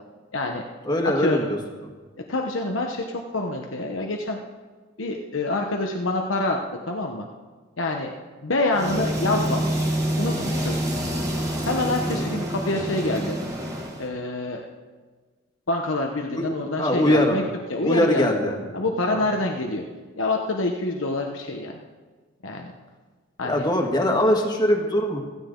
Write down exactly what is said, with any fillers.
Yani, Öyle, öyle mi atıyorum diyorsun? E, tabii canım, her şey çok formalite ya. Ya geçen bir, eee, arkadaşım bana para attı, tamam mı? Yani beyanını yazmamış, unutmuş çocuk. Hemen ertesi gün kapıya şey geldi, eee, Bankalar U Birliği'nden oradan ha, şey geldi, uyarı. mektup ge uyarı Uyarı geldi. geldi. Ha, bu para nereden geliyor? Ya attı da iki yüz dolar bir şey yani. Yani, Ya, hani doğru. Yani ama işte şöyle bir durum